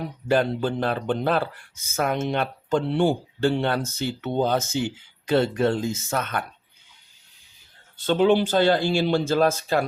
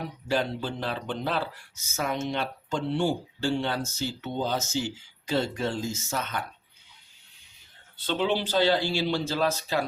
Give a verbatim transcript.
dan benar-benar sangat penuh dengan situasi kegelisahan. Sebelum saya ingin menjelaskan